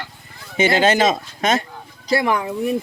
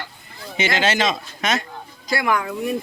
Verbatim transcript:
เฮ็ดได้เนาะฮะแค่มามึง